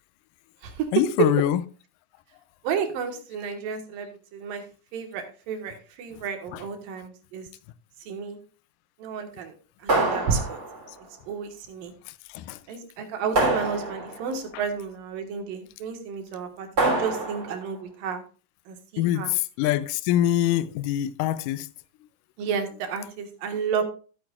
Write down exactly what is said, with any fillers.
Are you for real? When it comes to Nigerian celebrities, my favorite, favorite, favorite of all times is Simi. No one can argue that spot. It's always Simi. I, s- I, ca- I will tell my husband, if you want to surprise me on our wedding day, bring Simi to our party. Let me just sing along with her and see her. Wait, like Simi the artist. Yes, the artist. I love.